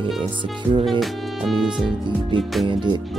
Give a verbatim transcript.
and secure it. I'm using the Big Bandit